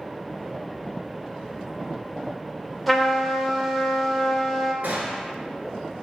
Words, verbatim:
(no speech)